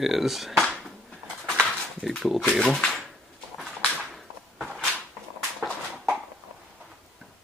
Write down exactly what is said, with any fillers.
is a pool table.